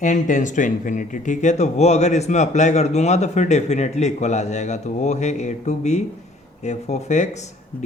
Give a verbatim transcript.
N tense to infinity, ठीक है। तो वो अगर इसमें अप्लाई कर दूंगा तो फिर डेफिनेटली इक्वल आ जाएगा। तो वो है ए to be F of x